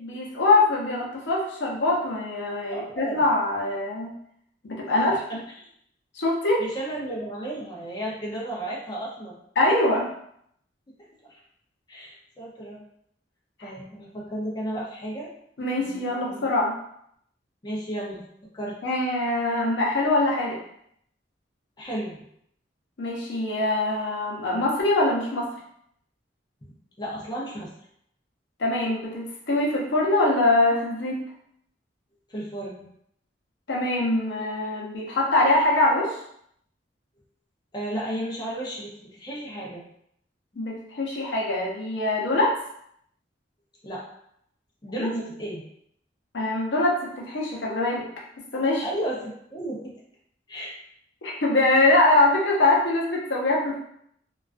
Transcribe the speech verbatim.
بيسقوها في بيغطسوها في الشربات وهي آه. بتطلع بتبقى ناشفة. شُفتِ؟ مش أنا اللي باعملها، هي دي طبيعتها أصلًا. أيوه. شاطرة. طيب أفكّر لِك أنا بقى في حاجة. ماشي يالّا إمم. بسرعة. ماشي يالّا فكّرت. آمم حلو والّا حادق؟ حلو. ماشي آآ مصري والّا مش مصري؟ لأ أصلها مش مصري. تمام، بتستوي في الفرن والّا في الزيت؟ في الفرن. تمام، بيتحط عليها حاجة على الوش؟ آآ لأ هي مش على الوش بت بتتحشي حاجة. بتتحشي حاجة، دي دوناتس؟ لأ، الدوناتس إمم. بتتقلي. آآ دوناتس بتتحشي خلّي بالِك، بس ماشي. أيوه بس بتتقلي. ده لأ على فكرة ساعات في ناس بتسويها في الف